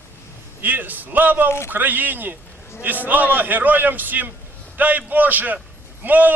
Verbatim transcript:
І слава Україні! І слава героям всім! Дай Боже!